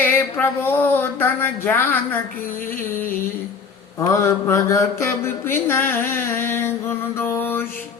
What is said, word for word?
प्रबोधन जानकी और प्रगट विपिन गुण दोष।